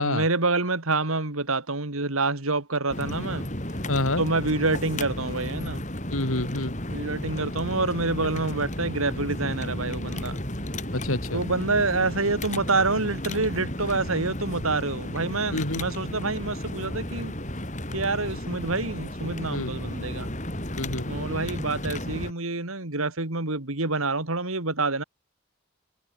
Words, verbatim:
हाँ। मेरे बगल में था, मैं बताता हूँ, जैसे लास्ट जॉब कर रहा था ना मैं, हाँ, तो हाँ। मैं वीडियो एडिटिंग करता हूँ भाई, है ना? हुँ, हुँ, हुँ। वीडियो एडिटिंग करता हूँ मैं और मेरे बगल में वो बैठता है, ग्राफिक डिज़ाइनर है भाई वो बंदा। अच्छा, अच्छा। वो बंदा ऐसा ही है तुम बता रहे हो, लिटरली डिट्टो वैसा ही है तुम बता रहे हो। भाई मैं हुँ, हुँ। मैं सोचता भाई मैं उससे पूछा था कि कि यार सुमित भाई, सुमित नाम था हुँ। उस बंदे का। हुँ, हुँ। मैं बोला भाई बात ऐसी है कि मुझे ना ग्राफिक में ब ये बना रहा हूँ, थोड़ा मुझे बता देना।